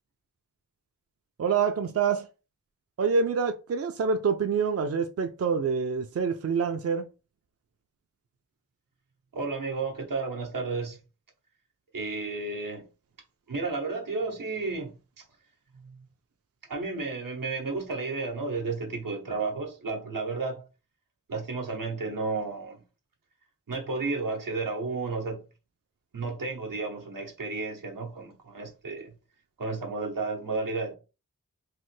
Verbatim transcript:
Hola, ¿cómo estás? Oye, mira, quería saber tu opinión al respecto de ser freelancer. Hola amigo, ¿qué tal? Buenas tardes. Eh, Mira, la verdad, yo sí, a mí me, me- me gusta la idea, ¿no? de, de este tipo de trabajos. La, la verdad, lastimosamente no, no he podido acceder a uno, o sea, no tengo, digamos, una experiencia, ¿no? con, con este, con esta modalidad, modalidad.